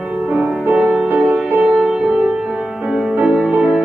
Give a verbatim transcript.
(no speech)